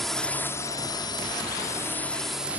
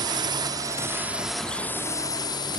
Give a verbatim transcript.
(no speech)